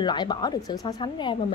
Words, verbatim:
loại bỏ được sự so sánh ra và mình